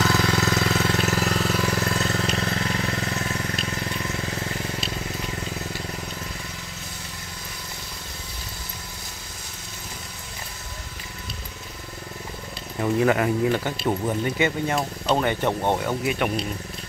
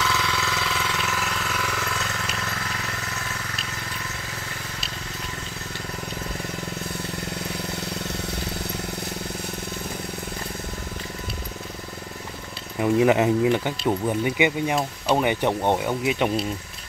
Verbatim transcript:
Hầu như là hình như là các chủ vườn liên kết với nhau, ông này trồng ổi, ông kia trồng